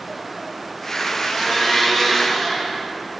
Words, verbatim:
(no speech)